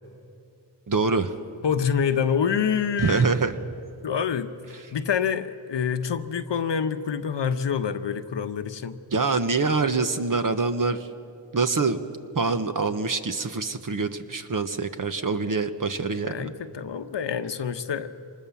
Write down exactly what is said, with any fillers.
Doğru. Hodri Meydan. Oy! Abi bir tane e, çok büyük olmayan bir kulübü harcıyorlar böyle kurallar için. Ya niye harcasınlar adamlar nasıl puan almış ki sıfır sıfır götürmüş Fransa'ya karşı o bile başarı yani. Belki tamam da yani sonuçta